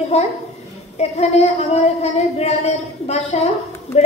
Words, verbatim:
হয়। এখানে আমার এখানে বিড়ালের বাসা।